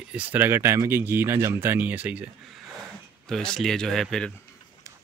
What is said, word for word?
इस तरह का टाइम है कि घी ना जमता नहीं है सही से, तो इसलिए जो है फिर